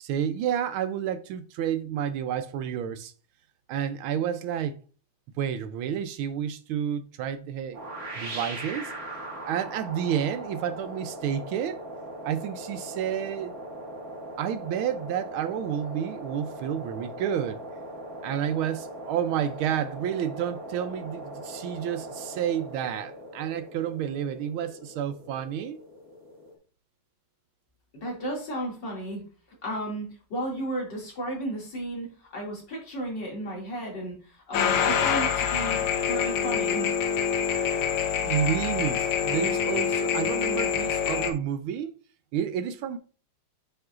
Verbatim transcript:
say, yeah, I would like to trade my device for yours. And I was like, wait, really? She wished to trade the devices? And at the end, if I'm not mistaken, I think she said, I bet that arrow will be will feel very good. And I was, oh my god, really? Don't tell me th- she just said that. And I couldn't believe it. It was so funny. That does sound funny. Um, while you were describing the scene, I was picturing it in my head, and um, I found it to be very funny. It is. There is also, I don't remember this other movie. It, it is from